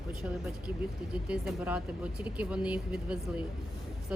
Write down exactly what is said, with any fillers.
Почали батьки бігти, дітей забирати, бо тільки вони їх відвезли.